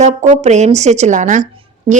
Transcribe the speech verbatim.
सबको प्रेम से चलाना। ये